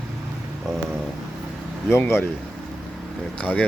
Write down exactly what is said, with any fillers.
어, 용가리 가게